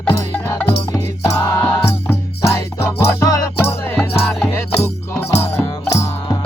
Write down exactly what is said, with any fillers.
হই না তুমি চান তাই তো ফসল ফলে না রে দুঃখ বারবার